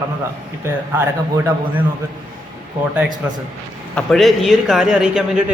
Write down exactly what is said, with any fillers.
വന്നതാണ്. ഇപ്പം ആരൊക്കെ പോയിട്ടാണ് പോകുന്നത് നോക്ക്, കോട്ട എക്സ്പ്രസ്. അപ്പോഴേ ഈ ഒരു കാര്യം അറിയിക്കാൻ വേണ്ടിയിട്ട്